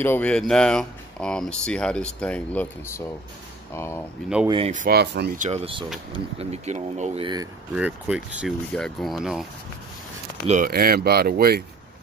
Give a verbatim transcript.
Get over here now um, and see how this thing looking. So, um, you know we ain't far from each other, so let me, let me get on over here real quick, see what we got going on. Look, and by the way,